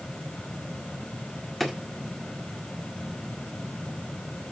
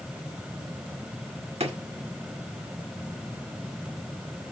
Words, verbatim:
(no speech)